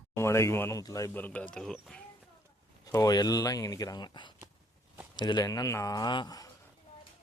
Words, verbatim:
வலைக்கும் வரமத்துல்லாஹி வபரகாத்துஹு. ஸோ எல்லாம் இங்கே நிற்கிறாங்க. இதில் என்னென்னா